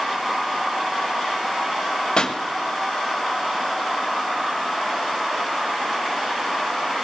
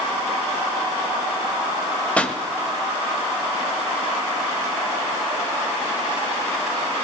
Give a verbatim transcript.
(no speech)